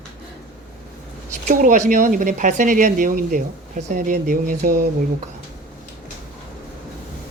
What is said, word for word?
십 쪽으로 가시면 이번엔 발산에 대한 내용인데요. 발산에 대한 내용에서 뭘 볼까?